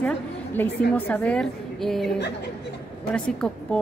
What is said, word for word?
Le hicimos saber, eh, ahora sí, por